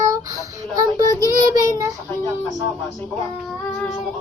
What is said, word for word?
ang pag-ibig na hindi